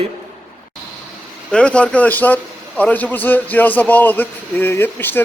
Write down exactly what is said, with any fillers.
Evet arkadaşlar, aracımızı cihaza bağladık. yetmiş